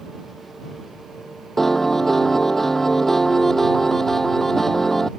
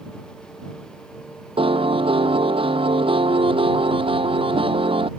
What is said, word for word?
(no speech)